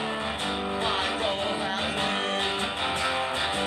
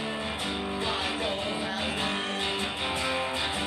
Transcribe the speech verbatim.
(no speech)